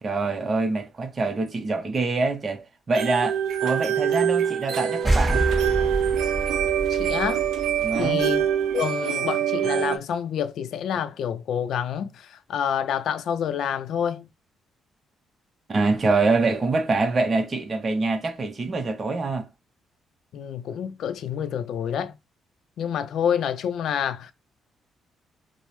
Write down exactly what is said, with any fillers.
Trời ơi, mệt quá trời luôn, chị giỏi ghê á. Trời. Vậy là ủa vậy thời gian đâu chị đào tạo cho các bạn? Chị á, thì Vâng. thường bọn chị là làm xong việc thì sẽ là kiểu cố gắng ờ, đào tạo sau giờ làm thôi. À trời ơi vậy cũng vất vả. Vậy là chị đã về nhà chắc phải chín mười giờ tối ha. Ừ, cũng cỡ chín mười giờ tối đấy. Nhưng mà thôi, nói chung là